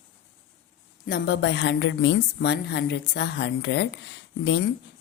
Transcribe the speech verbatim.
Number by one hundred means one hundreds are one hundred. Then